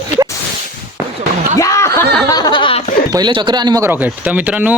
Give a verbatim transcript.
पहिले चक्र आणि मग रॉकेट. तर मित्रांनो